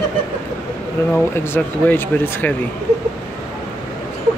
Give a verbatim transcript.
I don't know exact weight, but it's heavy.